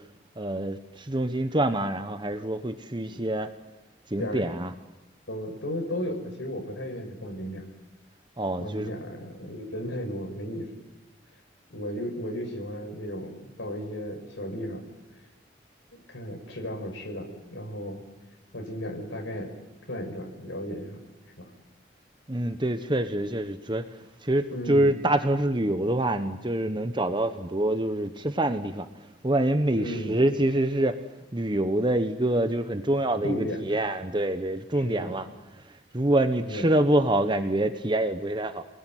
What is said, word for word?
呃市中心转吗？然后还是说会去一些景点啊？都都都有的。其实我不太愿意逛景点，哦，就是逛景点人太多没意思。我就我就喜欢那种到一些小地方，看吃点好吃的，然后到景点就大概转一转，了解一下，是吧？嗯，对，确实确实，主要其实就是大城市旅游的话，你就是能找到很多就是吃饭的地方。我感觉美食其实是旅游的一个就是很重要的一个体验，对对，重点嘛。如果你吃的不好，感觉体验也不会太好。